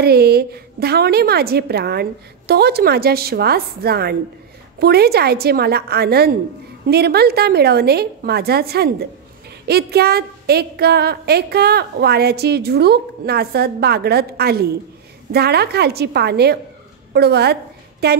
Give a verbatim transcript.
रे धावणे माझे प्राण, तोच माझा श्वास जाण. पुढे जायचे मला आनंद, निर्मलता मिळवणे माझा छंद. इतक्यात एका एका वाऱ्याची झुळूक नाचत बागडत आली. झाडाखालची पाने उडवत त्यांनी